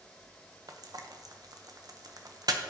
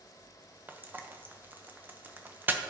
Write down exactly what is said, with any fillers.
(no speech)